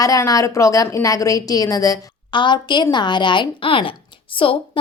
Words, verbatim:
ആരാണ് ആ ഒരു പ്രോഗ്രാം ഇനാഗുറേറ്റ് ചെയ്യുന്നത്? ആർ കെ നാരായൺ ആണ്. സോ